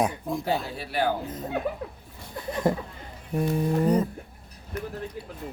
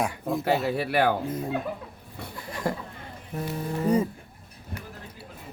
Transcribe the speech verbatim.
มีไก่ก็เฮ็ดแล้ว